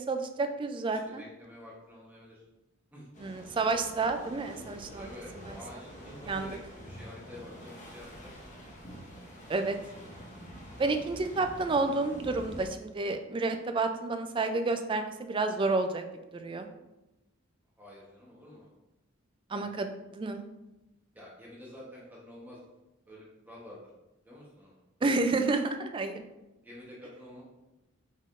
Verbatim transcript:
Çalışacak gözü Çünkü zaten. beklemeye vaktin olmayabilir. Hımm, savaşsa değil mi? Savaşın Tabii, evet. Tamamen ortasındaysa. ş indirmem Yandık. gerekiyor. Bir şey haritaya bakacağım, bir şey yapacağım. Evet. Ben ikinci kaptan olduğum durumda şimdi mürettebatın bana saygı göstermesi biraz zor olacak gibi duruyor. Hayır canım, olur mu? Ama kadınım. Ya gemide zaten kadın olmaz. Öyle bir kural vardır. Biliyor musun onu? Hayır. Gemide kadın olma